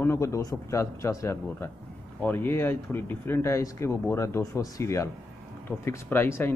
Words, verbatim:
दोनों को दो सौ पचास पचास रियाल बोल रहा है, और ये आज थोड़ी डिफरेंट है, इसके वो बोल रहा है दो सौ अस्सी रियाल। तो फिक्स प्राइस है।